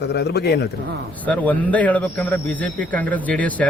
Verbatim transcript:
ಅದ್ರ ಬಗ್ಗೆ ಏನು ಹೇಳ್ತೀರಿ ಸರ್? ಒಂದೇ ಹೇಳ್ಬೇಕಂದ್ರೆ ಬಿಜೆಪಿ ಕಾಂಗ್ರೆಸ್ ಜೆಡಿಎಸ್